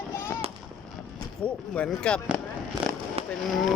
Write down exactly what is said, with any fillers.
พลุเหมือนกับเป็น